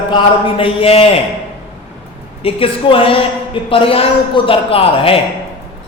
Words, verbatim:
दरकार भी नहीं है। ये किसको है? ये पर्यायों को दरकार है।